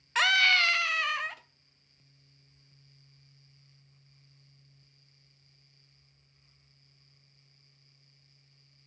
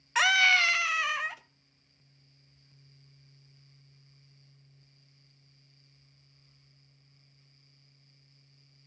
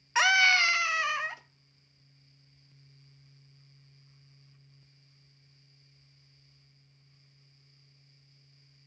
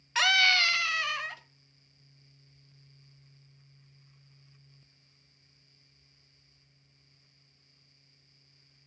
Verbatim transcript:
(no speech)